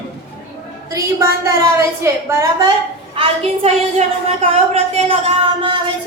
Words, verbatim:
ત્રિબંધ ધરાવે છે, બરાબર। આલ્કીન સંયોજનોમાં કયો પ્રત્યય લગાવવામાં આવે છે?